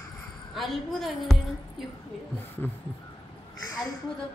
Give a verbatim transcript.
അത്ഭുതം എങ്ങനെയാണ് അത്ഭുതം